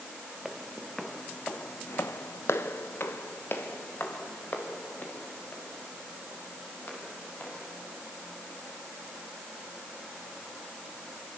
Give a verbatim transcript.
(no speech)